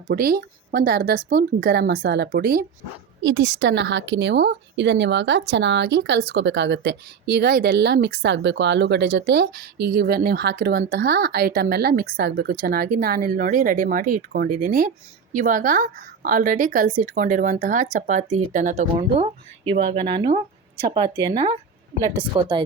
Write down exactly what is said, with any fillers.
ಪುಡಿ, ಒಂದು ಅರ್ಧ ಸ್ಪೂನ್ ಗರಂ ಮಸಾಲ ಪುಡಿ, ಇದಿಷ್ಟನ್ನು ಹಾಕಿ ನೀವು ಇದನ್ನು ಇವಾಗ ಚೆನ್ನಾಗಿ ಕಲಿಸ್ಕೋಬೇಕಾಗುತ್ತೆ. ಈಗ ಇದೆಲ್ಲ ಮಿಕ್ಸ್ ಆಗಬೇಕು ಆಲೂಗಡ್ಡೆ ಜೊತೆ. ಈಗ ನೀವು ಹಾಕಿರುವಂತಹ ಐಟಮ್ ಎಲ್ಲ ಮಿಕ್ಸ್ ಆಗಬೇಕು ಚೆನ್ನಾಗಿ. ನಾನಿಲ್ಲಿ ನೋಡಿ ರೆಡಿ ಮಾಡಿ ಇಟ್ಕೊಂಡಿದ್ದೀನಿ. ಇವಾಗ ಆಲ್ರೆಡಿ ಕಲಸಿಟ್ಕೊಂಡಿರುವಂತಹ ಚಪಾತಿ ಹಿಟ್ಟನ್ನು ತಗೊಂಡು ಇವಾಗ ನಾನು ಚಪಾತಿಯನ್ನು ಲಟ್ಟಿಸ್ಕೋತಾ ಇದ್ದೀನಿ.